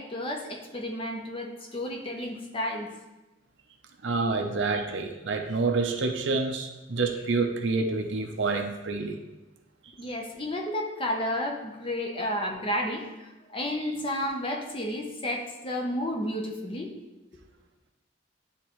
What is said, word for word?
Actors experiment with storytelling styles. Ah, exactly. Like no restrictions, just pure creativity flowing freely. Yes, even the color gra- uh, grading in some web series sets the mood beautifully.